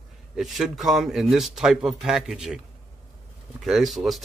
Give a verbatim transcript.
It should come in this type of packaging. Okay, so let's